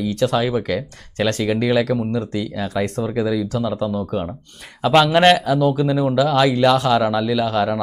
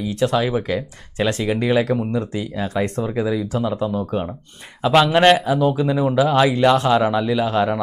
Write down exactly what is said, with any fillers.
ഈച്ച സാഹിബൊക്കെ ചില ശിഖണ്ഡികളെയൊക്കെ മുൻനിർത്തി ക്രൈസ്തവർക്കെതിരെ യുദ്ധം നടത്താൻ നോക്കുകയാണ്. അപ്പോൾ അങ്ങനെ നോക്കുന്നതിന് കൊണ്ട് ആ ഇലാഹ് ആരാണ്, അൽ ഇലാഹ് ആരാണ്,